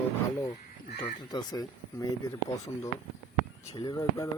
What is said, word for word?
ভালো ডটেট আছে, মেয়েদের পছন্দ, ছেলেরা এবার